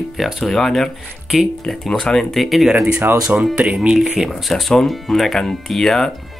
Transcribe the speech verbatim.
pedazo de banner, que lastimosamente el garantizado son tres mil gemas, o sea, son una cantidad